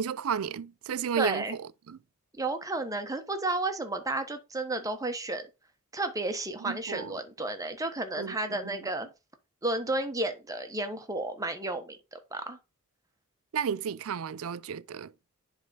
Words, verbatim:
你说跨年，所以是因为烟火？有可能，可是不知道为什么大家就真的都会选，特别喜欢选伦敦诶、欸，就可能他的那个伦敦眼的烟火蛮有名的吧。那你自己看完之后觉得